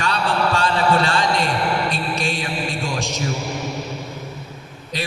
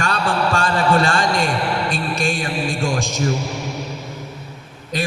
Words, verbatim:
habang para gulane ingkay ang negosyo.